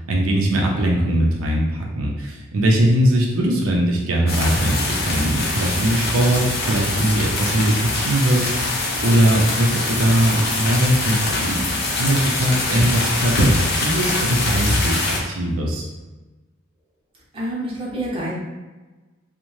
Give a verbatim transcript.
ein wenig mehr Ablenkung mit reinpacken. In welcher Hinsicht würdest du denn dich gerne weiterentwickeln? Vielleicht im Sport, vielleicht irgendwie etwas Meditatives oder vielleicht sogar etwas Kreatives und Geistesaktives? Ähm, ich glaube eher geil.